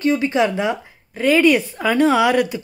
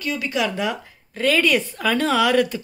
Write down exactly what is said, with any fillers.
கியூபிக்காக இருந்தால் ரேடியஸ் அணு ஆரத்துக்கும்